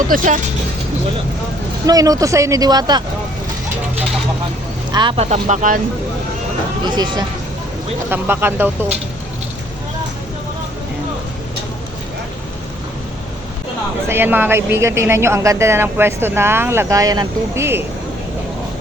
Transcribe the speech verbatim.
Inutos siya? Wala. No, inutos sa'yo ni Diwata? Patambakan. Ah, patambakan. Busy siya. Patambakan daw to. So yan mga kaibigan, tingnan nyo, ang ganda na ng pwesto ng lagayan ng tubig.